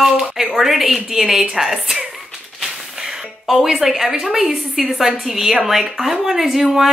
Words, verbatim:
I ordered a D N A test. Always, like, every time I used to see this on T V, I'm like, I want to do one.